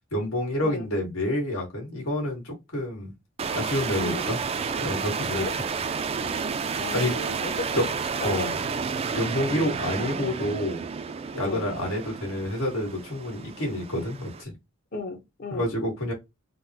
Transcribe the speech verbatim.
연봉 네. 일억인데 매일 야근? 이거는 조금 아쉬운 점이 있다. 네, 그렇습니다. 아니, 저, 어, 연봉 일억 아니고도 야근을 안 해도 되는 회사들도 충분히 있긴 있거든, 맞지? 응, 응. 그래가지고 그냥